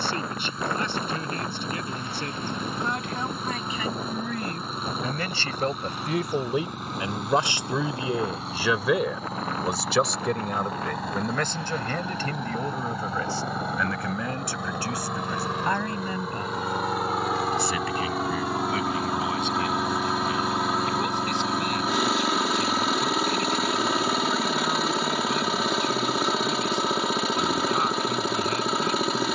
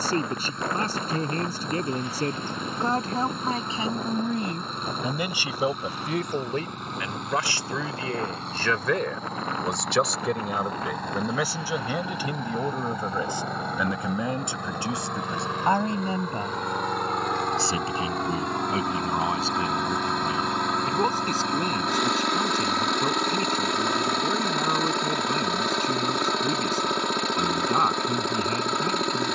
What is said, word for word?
see, but she clasped her hands together and said, "God help my kangaroo." And then she felt a fearful leap and rushed through the air. Javert was just getting out of bed when the messenger handed him the order of arrest and the command to produce the prisoner. "I remember," said the kangaroo, opening her eyes to the world. It was this dream which Quentin had felt fearful of the very narrow little room next to the house previously. In the dark, he had had